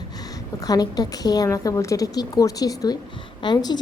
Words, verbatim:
তো খানিকটা খেয়ে আমাকে বলছে এটা কী করছিস তুই? আমি বলছি